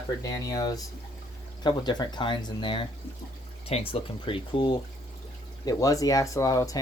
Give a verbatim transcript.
for Danios. A couple different kinds in there. Tank's looking pretty cool. It was the Axolotl tank.